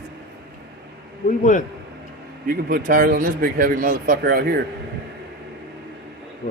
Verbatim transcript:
What are you with? You can put tires on this big heavy motherfucker out here.